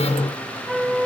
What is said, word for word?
(no speech)